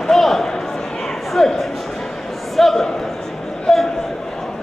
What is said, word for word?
five, six, seven, eight,